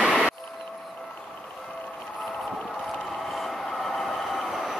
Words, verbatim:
(no speech)